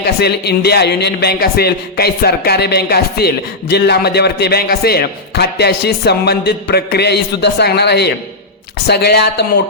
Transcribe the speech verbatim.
असेल, India union bank असेल, काही सरकारी बँक असतील, जिल्हा मध्यवर्ती बँक असेल, खात्याशी संबंधित प्रक्रिया ही सुद्धा सांगणार आहे. सगळ्यात मोठा